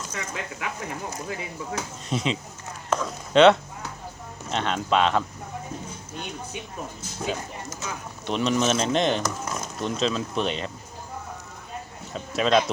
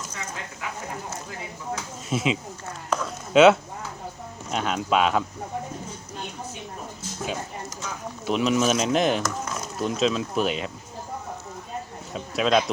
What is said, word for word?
เอออาหารป่าครับตุนมันเมินเนอร์ตุนจนมันเปื่อยครับครับใช้เวลา